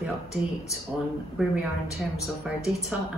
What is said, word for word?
the update on where we are in terms of our data